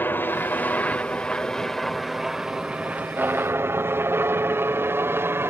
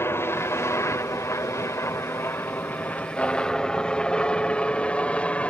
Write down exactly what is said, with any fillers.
(no speech)